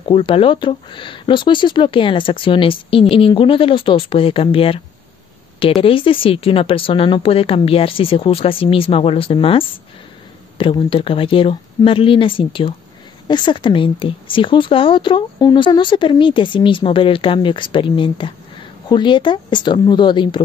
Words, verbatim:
culpa al otro. Los juicios bloquean las acciones y ninguno de los dos puede cambiar. ¿Queréis decir que una persona no puede cambiar si se juzga a sí misma o a los demás?, preguntó el caballero. Merlín asintió. Exactamente. Si juzga a otro, uno no se permite a sí mismo ver el cambio que experimenta. Julieta estornudó de improviso.